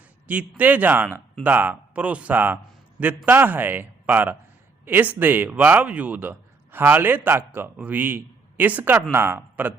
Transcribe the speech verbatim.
ਕੀਤੇ ਜਾਣ ਦਾ ਭਰੋਸਾ ਦਿੱਤਾ ਹੈ, ਪਰ ਇਸ ਦੇ ਬਾਵਜੂਦ ਹਾਲੇ ਤੱਕ ਵੀ ਇਸ ਘਟਨਾ ਪ੍ਰਤੀ